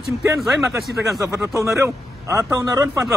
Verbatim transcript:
Tsy miteny zay makasitraka ny zavatra ataonareo ataonareo ny